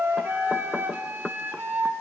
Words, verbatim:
(no speech)